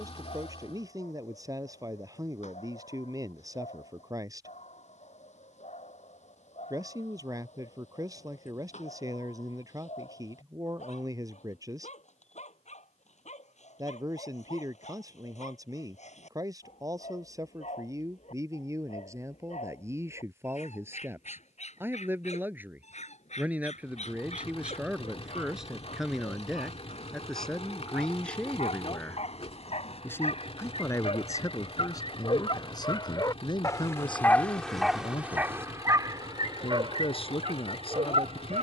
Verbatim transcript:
approached anything that would satisfy the hunger of these two men to suffer for Christ. Dressing was rapid, for Chris, like the rest of the sailors in the tropic heat, wore only his breeches. That verse in Peter constantly haunts me. Christ also suffered for you, leaving you an example that ye should follow his steps. I have lived in luxury. Running up to the bridge, he was startled at first at coming on deck at the sudden green shade everywhere. You see, I thought I would get settled first and work out something, and then come with some real things to offer. When Chris, looking up, saw that the